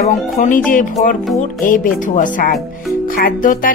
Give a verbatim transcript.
এবং খনিজে ভরপুর এই বেথুয়া শাক। খাদ্য